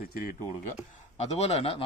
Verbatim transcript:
ഇച്ചിരി ഇട്ട് കൊടുക്കുക. അതുപോലെ തന്നെ